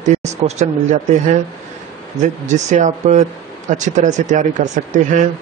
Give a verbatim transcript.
तीस क्वेश्चन मिल जाते हैं जिससे आप अच्छी तरह से तैयारी कर सकते हैं।